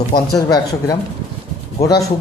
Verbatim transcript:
পঞ্চাশ বা একশো গ্রাম গোটা